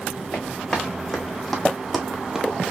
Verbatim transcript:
(no speech)